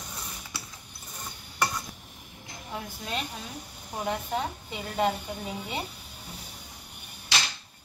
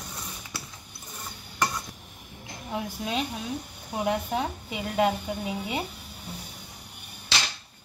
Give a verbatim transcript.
और इसमें हम थोड़ा सा तेल डालकर लेंगे।